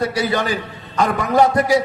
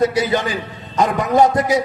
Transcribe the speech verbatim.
থেকে জানেন আর বাংলা থেকে